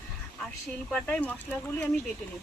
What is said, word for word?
আর শিলপাটায় মশলাগুলি আমি বেটে নেব।